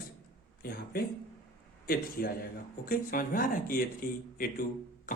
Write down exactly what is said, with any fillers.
यहाँ पे ए थ्री आ जाएगा। ओके, समझ में आ रहा है कि ए थ्री ए टू